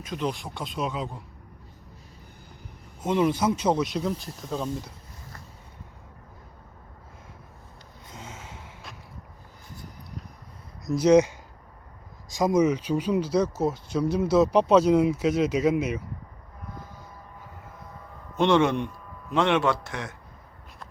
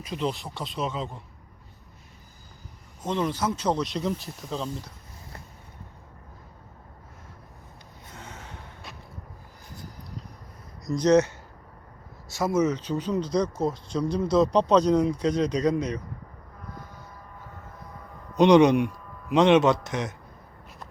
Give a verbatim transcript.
주도 속하 수확하고, 오늘은 상추하고 시금치 들어갑니다. 이제 삼월 중순도 됐고 점점 더 바빠지는 계절이 되겠네요. 오늘은 마늘밭에